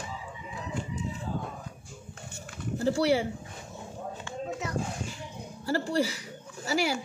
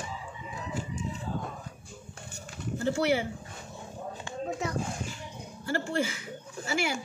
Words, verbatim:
Ano po yan? Butak. Ano po yan? Ano yan?